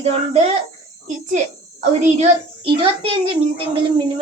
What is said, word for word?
ഇതുകൊണ്ട് ഇച്ച് ഒരു ഇരുപത് ഇരുപത്തിയഞ്ച് മിനിറ്റെങ്കിലും മിനിമം